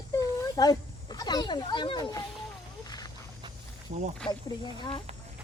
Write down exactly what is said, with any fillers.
Đây, căng căng căng. Mau mau, đẩy cái đi nhanh á.